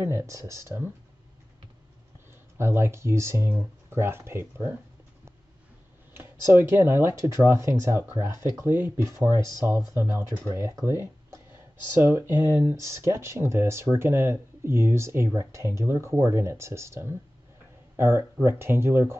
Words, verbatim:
coordinate system, I like using graph paper. So again, I like to draw things out graphically before I solve them algebraically. So in sketching this, we're going to use a rectangular coordinate system. Our rectangular